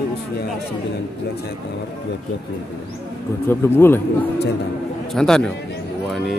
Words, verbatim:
Usia sembilan bulan saya tawar dua puluh dua belum boleh. dua puluh dua belum boleh? Jantan. Jantan ya? Wah ini